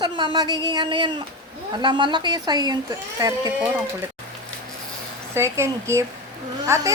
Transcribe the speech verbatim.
Ma, magiging ano yan? Wala, malaki sa'yo yung thirty-four. Ang kulit. Second gift. Ate,